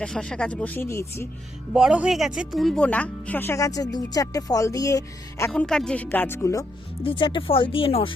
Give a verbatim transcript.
শশা গাছ বসিয়ে দিয়েছি, বড় হয়ে গেছে, তুলবো না। শশা গাছে দু চারটে ফল দিয়ে, এখনকার যে গাছগুলো দু চারটে ফল দিয়ে নষ্ট